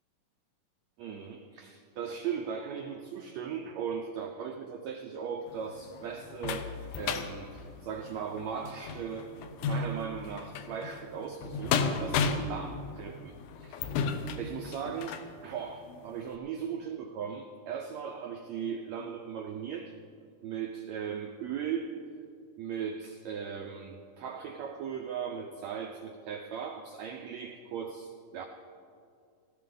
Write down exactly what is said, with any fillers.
Mhm. Das stimmt, da kann ich nur zustimmen und da habe ich mir tatsächlich auch das beste, ähm, sage ich mal, aromatische, meiner Meinung nach, Fleischstück ausgesucht. Das sind Lammrippen. Ich muss sagen, boah, habe ich noch nie so gut hinbekommen. Erstmal habe ich die Lammrippen mariniert mit ähm, Öl, mit ähm, Paprikapulver, mit Salz, mit Pfeffer, hab's eingelegt, kurz, ja,